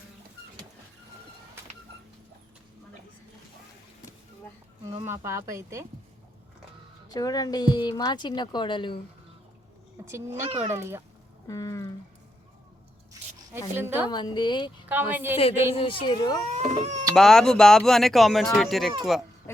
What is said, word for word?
ఇంకో మా పాప అయితే చూడండి, మా చిన్న కోడలు, చిన్న కోడలు ఇక ఎట్లుందో మంది కామెంట్ చేసి చూసిర్రు. బాబు బాబు అనే కామెంట్స్ పెట్టారు ఎక్కువ.